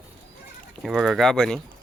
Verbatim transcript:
हे बघा गाभण आहे.